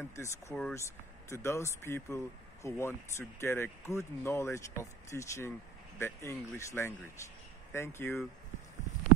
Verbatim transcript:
this course to those people who want to get a good knowledge of teaching the English language. Thank you.